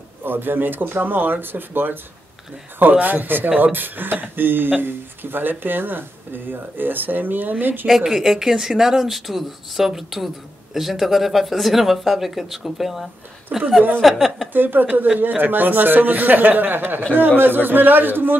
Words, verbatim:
Obviamente comprar uma hora de surfboard. Né? Claro. Óbvio, é óbvio. E que vale a pena. E essa é a minha, minha dica. É que, é que ensinaram-nos tudo, sobre tudo. A gente agora vai fazer uma fábrica, desculpem lá. Tem problema, tem para toda a gente, mas nós somos os melhores. Não, mas os melhores do mundo